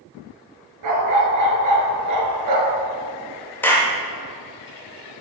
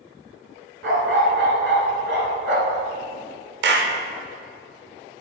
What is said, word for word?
(no speech)